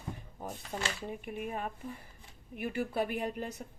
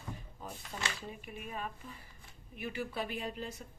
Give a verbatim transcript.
और समझने के लिए आप यूट्यूब का भी हेल्प ले सकते